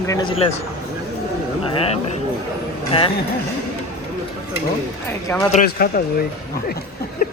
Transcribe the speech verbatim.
Ganda sila. Ayan. Ha? Camera terus खाता हुआ